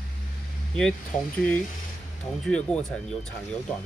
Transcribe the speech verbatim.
因为同居同居的过程有长有短，